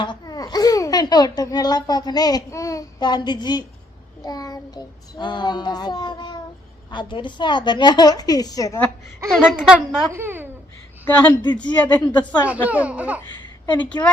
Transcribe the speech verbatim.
ഒട്ടും വെള്ളപ്പാപ്പനെ ഗാന്ധിജി അതൊരു സാധനം. ഈശ്വര കണ്ണ ഗാന്ധിജി അതെന്താ സാധനം എനിക്ക്